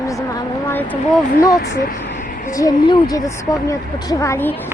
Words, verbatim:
z mamą, ale to było w nocy, gdzie ludzie dosłownie odpoczywali.